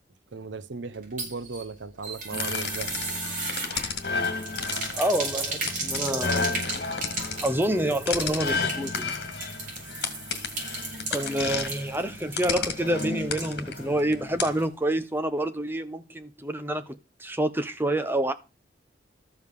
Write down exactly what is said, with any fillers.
كان المدرسين بيحبوك برضو ولا كان تعاملك معاهم عامل ازاي؟ اه والله حاسس ان انا اظن يعتبر ان هم بيحبوني. كان يعني عارف كان في علاقه كده بيني وبينهم، كنت اللي هو ايه بحب اعملهم كويس، وانا برضو ايه ممكن تقول ان انا كنت شاطر شويه او